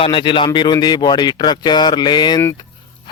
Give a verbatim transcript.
कानाची लांबी, रुंदी, बॉडी स्ट्रक्चर, लेंथ,